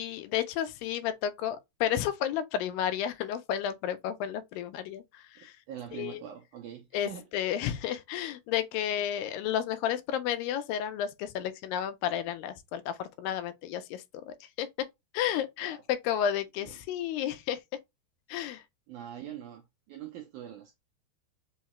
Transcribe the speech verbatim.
Y de hecho sí, me tocó, pero eso fue en la primaria, no fue en la prepa, fue en la primaria. En la prima, Sí, wow, ok. este, de que los mejores promedios eran los que seleccionaban para ir a la escuela. Afortunadamente yo sí estuve. Fue como de que sí. No, yo no. Yo nunca estuve en las